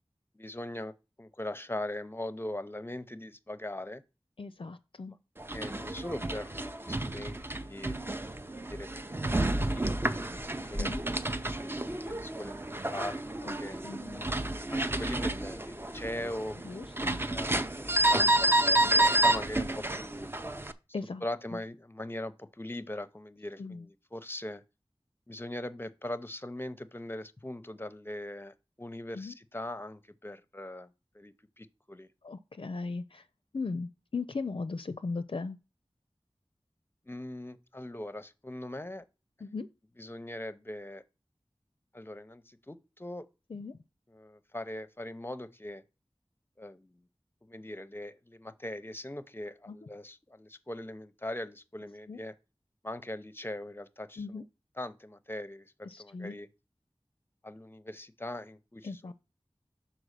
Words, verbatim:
Bisogna comunque lasciare modo alla mente di svagare, Esatto. ma anche non solo per questi momenti, come dire, più singole singole attività artistiche, anche quelli del del liceo, Giusto. ehm, attività magari un po' più strutturate Esatto. ma in maniera un po' più libera, come dire, Mh. quindi forse bisognerebbe paradossalmente prendere spunto dalle Mh-mh. università anche per per i più piccoli. Okay. Mh, in che modo secondo te? Mhmm, allora secondo me Mh-mh. bisognerebbe allora innanzitutto, Sì. uhm, fare fare in modo che, uhm, come dire, le le materie essendo che Ah. al s alle scuole elementari, alle scuole Sì. medie, ma anche al liceo in realtà ci Mh-mh. sono tante materie Eh rispetto sì. magari all'università in cui ci sono Esa